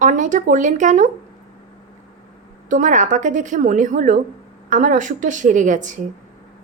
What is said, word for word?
অন্যায়টা করলেন কেন? তোমার আপাকে দেখে মনে হলো আমার অসুখটা সেরে গেছে।